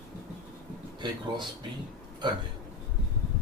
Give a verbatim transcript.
A cross B again.